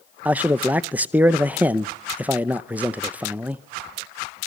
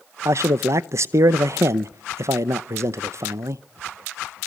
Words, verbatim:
I should have lacked the spirit of a hen if I had not presented it finally.